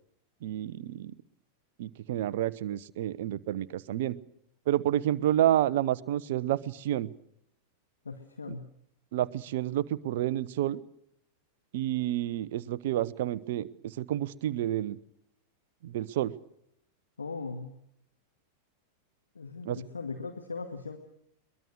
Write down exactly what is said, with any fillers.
y, y que generan reacciones eh, endotérmicas también. Pero, por ejemplo, la, la más conocida es la fisión. La fisión. La fisión es lo que ocurre en el Sol y es lo que básicamente es el combustible del, del Sol. Oh. Es interesante, creo que se llama fisión.